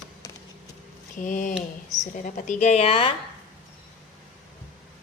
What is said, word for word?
Oke, sudah dapat tiga ya.